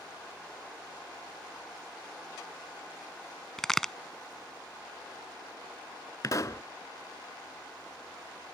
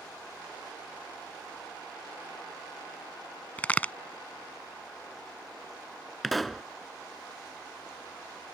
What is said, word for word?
(no speech)